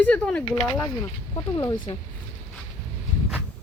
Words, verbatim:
হয়েছে তো অনেকগুলো, আর লাগবে না। কতগুলো হয়েছে?